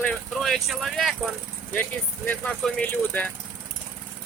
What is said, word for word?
Троє чоловік, якісь незнайомі люди.